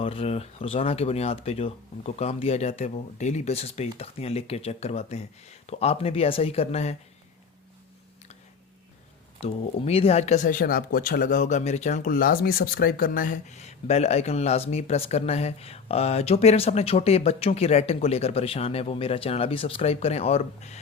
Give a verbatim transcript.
और रोज़ाना के बुनियाद पे जो उनको काम दिया जाता है वो डेली बेसिस पे तख्तियाँ लिख के चेक करवाते हैं। तो आपने भी ऐसा ही करना है। तो उम्मीद है आज का सेशन आपको अच्छा लगा होगा। मेरे चैनल को लाजमी सब्सक्राइब करना है, बेल आइकन लाजमी प्रेस करना है। जो पेरेंट्स अपने छोटे बच्चों की रेटिंग को लेकर परेशान है वो मेरा चैनल अभी सब्सक्राइब करें और